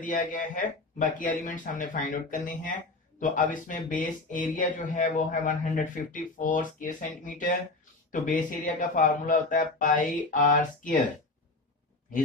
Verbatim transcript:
दिया गया है, बाकी एलिमेंट्स हमने फाइंड आउट करने हैं। तो अब इसमें बेस एरिया जो है वो है one hundred fifty four square centimetre. तो बेस एरिया का फार्मूला होता है पाई आर स्क्वायर